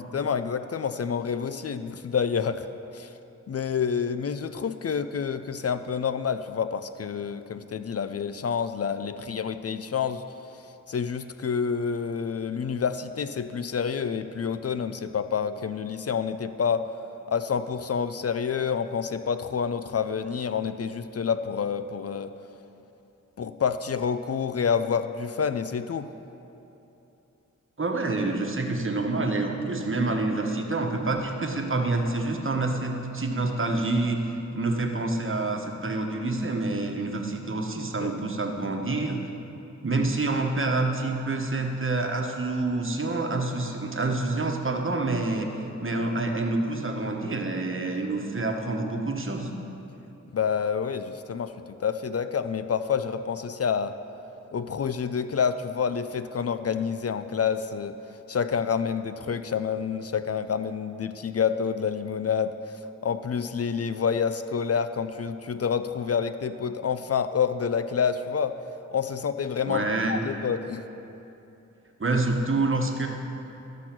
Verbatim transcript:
Exactement, exactement. C'est mon rêve aussi, d'ailleurs. Mais, mais je trouve que, que, que c'est un peu normal, tu vois, parce que, comme je t'ai dit, la vie, elle change, la- les priorités, ils changent. C'est juste que l'université, c'est plus sérieux et plus autonome. C'est pas, pas comme le lycée, on n'était pas à cent pour cent au sérieux, on pensait pas trop à notre avenir, on était juste là pour, euh, pour, euh, pour partir au cours et avoir du fun et c'est tout. Ouais, ouais, je sais que c'est normal. Et en plus, même à l'université, on peut pas dire que c'est pas bien. C'est juste on a cette petite nostalgie qui nous fait penser à cette période du lycée. Mais l'université aussi, ça nous pousse à grandir. Même si on perd un petit peu cette euh, insouciance, insouci- insouciance, pardon, mais, mais elle, elle nous pousse à grandir et elle nous fait apprendre beaucoup de choses. Bah oui, justement, je suis tout à fait d'accord, mais parfois je repense aussi à, au projet de classe, tu vois, les fêtes qu'on organisait en classe, euh, chacun ramène des trucs, chacun, chacun ramène des petits gâteaux, de la limonade. En plus, les, les voyages scolaires, quand tu, tu te retrouvais avec tes potes enfin hors de la classe, tu vois, on se sentait vraiment vivre Ouais, l'époque. ouais, surtout lorsque